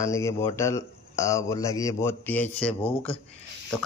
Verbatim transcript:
पानी की बोतल। बोल लगी है बहुत तेज से भूख। तो